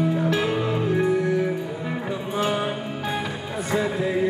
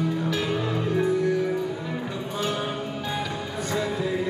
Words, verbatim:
Come on, I said